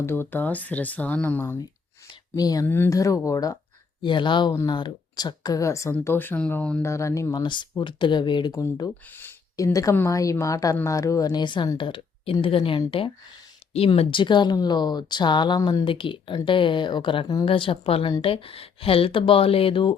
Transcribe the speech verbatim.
దూత శిరసా నమామి. మీ అందరూ కూడా ఎలా ఉన్నారు? చక్కగా సంతోషంగా ఉండాలని మనస్ఫూర్తిగా వేడుకుంటూ, ఎందుకమ్మా ఈ మాట అన్నారు అనేసి అంటారు. ఎందుకని అంటే ఈ మధ్యకాలంలో చాలామందికి అంటే ఒక రకంగా చెప్పాలంటే హెల్త్ బాగాలేదు